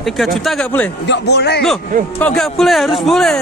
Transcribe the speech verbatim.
Tiga juta nggak boleh? Nggak boleh. Loh, kok nggak boleh? Harus boleh.